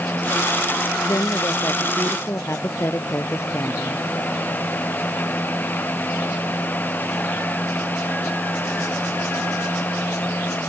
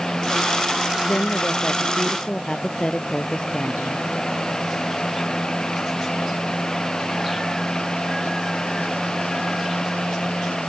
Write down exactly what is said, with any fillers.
Then there was that beautiful hypothetical bookending.